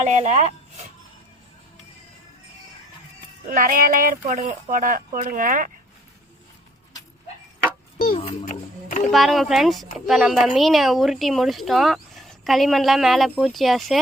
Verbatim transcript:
இலை நிறைய லேயர் போடுங்க போட போடுங்க பாருங்க ஃப்ரெண்ட்ஸ். இப்போ நம்ம மீனை உருட்டி முடிச்சிட்டோம். களிமண்லாம் மேலே பூச்சியாசு